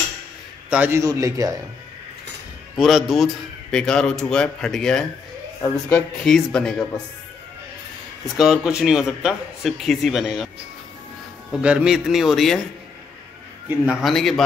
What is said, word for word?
ताज़ी दूध लेके आया हूँ। पूरा दूध बेकार हो चुका है, फट गया है। अब इसका खीस बनेगा, बस इसका और कुछ नहीं हो सकता, सिर्फ खीस ही बनेगा। तो गर्मी इतनी हो रही है कि नहाने के बाद